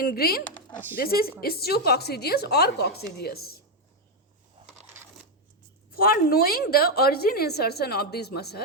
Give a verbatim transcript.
In green, this is ischio-coccidius or coccidius. For knowing the origin insertion of these muscles,